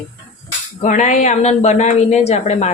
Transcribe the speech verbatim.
ઘણાએ આમનો બનાવીને જ આપણે